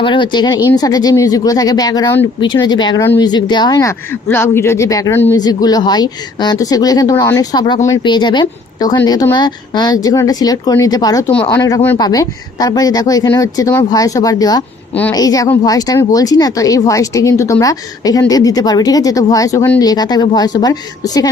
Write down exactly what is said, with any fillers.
তারপরে হচ্ছে এখানে ইনসার্টে যে মিউজিকগুলো থাকে, ব্যাকগ্রাউন্ড পিছনে যে ব্যাকগ্রাউন্ড মিউজিক দেওয়া হয় না, ব্লগ ভিডিও যে ব্যাকগ্রাউন্ড মিউজিকগুলো হয়, তো সেগুলো এখানে তোমরা অনেক সব রকমের পেয়ে যাবে। তো ওখান থেকে তোমরা যে কোনো একটা সিলেক্ট করে নিতে পারো, তোমার অনেক রকমের পাবে। তারপরে দেখো এখানে হচ্ছে তোমার ভয়েস ওভার দেওয়া, এই যে এখন ভয়েসটা আমি বলছি না, তো এই ভয়েসটা কিন্তু তোমরা এখান থেকে দিতে পারবে, ঠিক আছে। তো ভয়েস ওখানে লেখা থাকবে ভয়েস ওভার, তো সেখানে